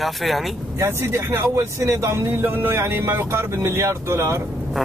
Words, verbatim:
كافي يعني؟ يا سيدي احنا اول سنه ضامنين له انه يعني ما يقارب المليار دولار.